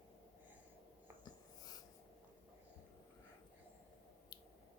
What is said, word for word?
(no speech)